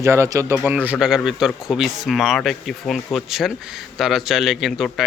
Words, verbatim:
যারা চোদ্দো পনেরোশো টাকার ভিতর খুবই স্মার্ট একটি ফোন খুঁজছেন তারা চাইলে কিন্তু